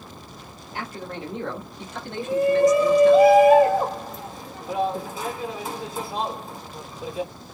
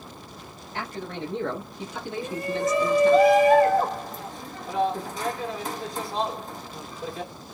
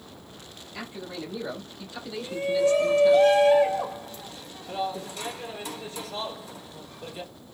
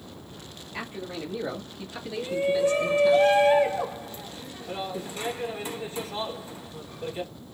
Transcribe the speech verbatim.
After the reign of Nero, depopulation commenced in the town.